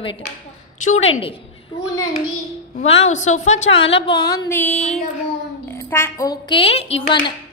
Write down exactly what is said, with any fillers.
చూడండి wow sofa చాలా బాగుంది ఓకే ఇవ్వన